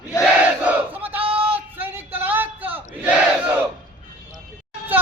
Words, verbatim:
समता सैनिक दलाचा